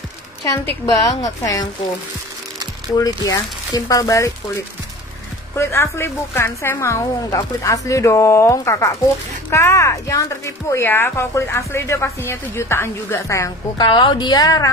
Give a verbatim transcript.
Cantik banget sayangku. Kulit ya, timpal balik kulit. Kulit asli bukan, saya mau nggak kulit asli dong kakakku. Kak, jangan tertipu ya. Kalau kulit asli dia pastinya tuh jutaan juga sayangku. Kalau dia